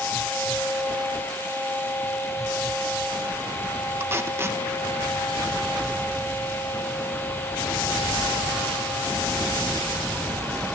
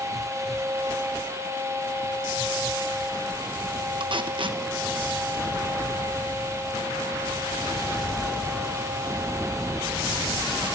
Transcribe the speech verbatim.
(no speech)